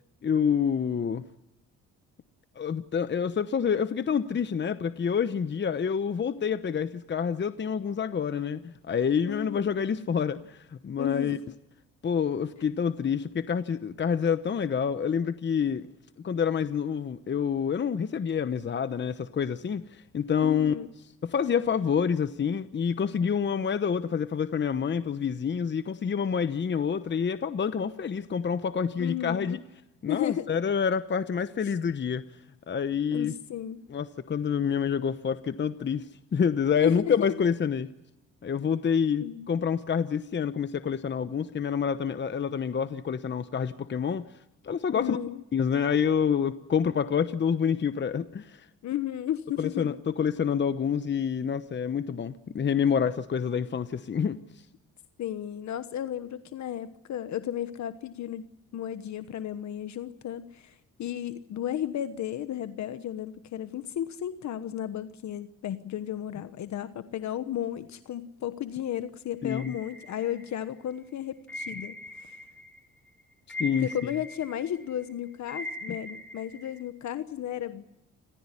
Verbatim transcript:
Eu. Eu, eu, só- só- eu fiquei tão triste na época que hoje em dia eu voltei a pegar esses carros. Eu tenho alguns agora, né? Aí meu não vai jogar eles fora. Mas, pô, eu fiquei tão triste porque kart, kart era tão legal. Eu lembro que quando eu era mais novo, eu, eu não recebia mesada, né? Essas coisas assim. Então, Uhum. eu fazia favores assim e conseguia uma moeda ou outra, fazia favores pra minha mãe, pros vizinhos e conseguia uma moedinha ou outra e ia pra banca, mó feliz, comprar um pacotinho de card. Uhum. Nossa, era, era a parte mais feliz do dia. Aí, Sim. nossa, quando minha mãe jogou fora, fiquei tão triste. Meu Deus, aí eu nunca mais colecionei. Aí eu voltei a comprar uns cards esse ano, comecei a colecionar alguns, porque minha namorada também, ela, ela também gosta de colecionar uns cards de Pokémon. Ela só gosta dos Uhum. bonitinhos, né? Aí eu compro o pacote e dou os bonitinhos pra ela. Uhum. Tô colecionando, tô colecionando alguns e, nossa, é muito bom rememorar essas coisas da infância assim. Sim, nossa, eu lembro que na época eu também ficava pedindo moedinha pra minha mãe, ia juntando. E do R B D, do Rebelde, eu lembro que era vinte e cinco centavos na banquinha perto de onde eu morava. Aí dava pra pegar um monte, com pouco dinheiro eu conseguia pegar um Sim, monte. Aí eu odiava quando vinha repetida. sim, Porque como eu já sim. tinha mais de duas mil cards, né, mais de dois mil cards, né, era